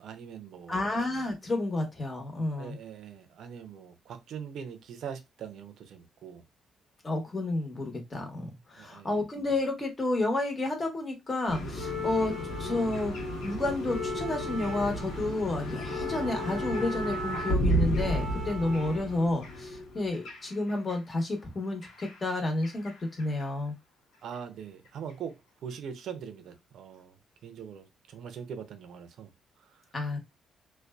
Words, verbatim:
아니면 뭐 아 들어본 것 같아요. 어. 예예예. 아니면 뭐 곽준빈의 기사식당 이런 것도 재밌고. 어 그거는 모르겠다. 어. 아 예예. 근데 이렇게 또 영화 얘기하다 보니까 어 저 유관도 추천하신 영화 저도 예전에 아주 오래전에 본 기억이 있는데 그땐 너무 어려서 예 '지금 한번 다시 보면 좋겠다.'라는 생각도 드네요. 아 네. 한번 꼭 보시길 추천드립니다. 어 개인적으로 정말 재밌게 봤던 영화라서. 아.